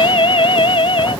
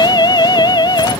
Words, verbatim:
(no speech)